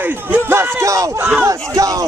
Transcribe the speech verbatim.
Let's go! Let's go!